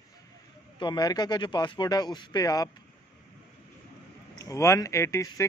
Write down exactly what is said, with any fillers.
तो अमेरिका का जो पासपोर्ट है उस पर आप वन एटी सिक्स